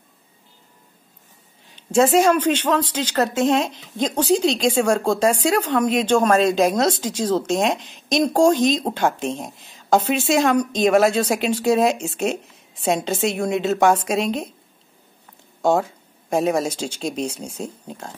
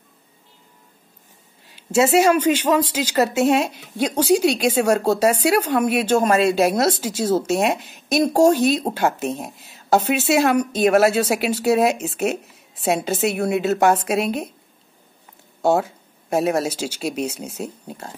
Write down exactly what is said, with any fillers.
जैसे हम fish bone stitch करते हैं ये उसी तरीके से वर्क होता है, सिर्फ हम ये जो हमारे डायगोनल स्टिचेस होते हैं इनको ही उठाते हैं। अब फिर से हम ये वाला जो सेकंड स्क्वायर है इसके सेंटर से यू नीडल पास करेंगे और पहले वाले स्टिच के बेस में से निकाल।